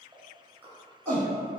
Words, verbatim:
(no speech)